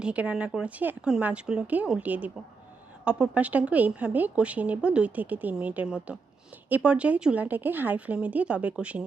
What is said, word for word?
ঢেকে রান্না করেছি। এখন মাছগুলোকে উল্টিয়ে দিব। অপর পাশটাকেও এইভাবে কষিয়ে নেব দুই থেকে তিন মিনিটের মতো। এই পর্যায়ে চুলাটাকে হাই ফ্লেমে দিয়ে তবে কষিয়ে